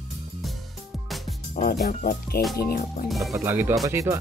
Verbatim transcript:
Oh, dapat kayak gini apa? Dapat lagi tuh apa sih itu?